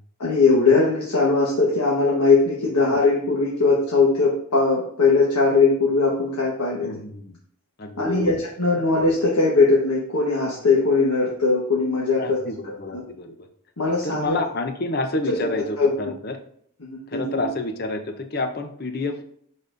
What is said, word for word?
आणि एवढ्या रील्स चालू असतात, की आम्हाला माहीत नाही, की दहा रीलपूर्वी किंवा चौथ्या पा पहिल्या चार रीलपूर्वी आपण काय पाहिलेत. हं, हं. अगदी आणि बरोबर. याच्यातनं नॉलेज तर काही भेटत नाही. कोणी हसतंय, कोणी रडतं, कोणी अगदी मजाकच बरोबर, करतं. अगदी बरोबर. मला तर सांगा मला आणखीन असं तुमच्या विचारायचं होतं जगात खरं तर. हं, हं, खरं तर हं. असं विचारायचं होतं, की आपण पी-डी-एफ